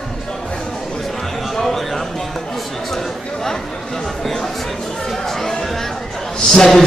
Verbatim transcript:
Second